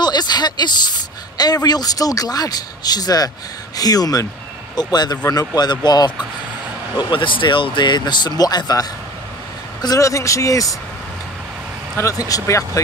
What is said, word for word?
Is, is Ariel still glad she's a human up where they run, up where they walk, up where they stay all day in the sun, whatever? Because I don't think she is. I don't think she'll be happy.